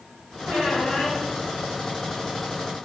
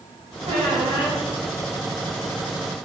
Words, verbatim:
(no speech)